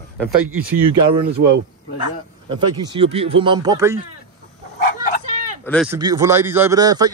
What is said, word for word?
And thank you to you, Garen, as well. Pleasure. And thank you to your beautiful mum, Poppy. And there's some beautiful ladies over there. Thank